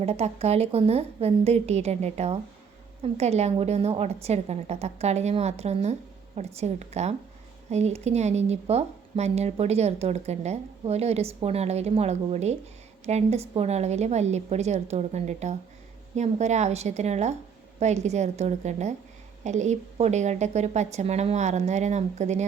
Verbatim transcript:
ഇവിടെ തക്കാളിയൊക്കെ ഒന്ന് വെന്ത് കിട്ടിയിട്ടുണ്ട് കേട്ടോ. നമുക്കെല്ലാം കൂടി ഒന്ന് ഉടച്ചെടുക്കണം കേട്ടോ. തക്കാളിനെ മാത്രം ഒന്ന് ഉടച്ചെടുക്കാം. അതിലേക്ക് ഞാനിനിയിപ്പോൾ മഞ്ഞൾപ്പൊടി ചേർത്ത് കൊടുക്കുന്നുണ്ട്. അതുപോലെ ഒരു സ്പൂൺ അളവിൽ മുളക് പൊടി, രണ്ട് സ്പൂൺ അളവിൽ മല്ലിപ്പൊടി ചേർത്ത് കൊടുക്കുന്നുണ്ട് കേട്ടോ. ഇനി നമുക്കൊരാവശ്യത്തിനുള്ള ഉപ്പ് അതിലേക്ക് ചേർത്ത് കൊടുക്കുന്നുണ്ട്. ഈ പൊടികളുടെയൊക്കെ ഒരു പച്ചമണം മാറുന്നവരെ നമുക്കിതിനെ